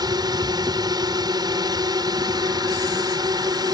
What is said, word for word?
(no speech)